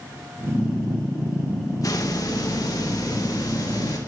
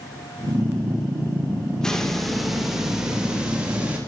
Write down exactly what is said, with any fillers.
(no speech)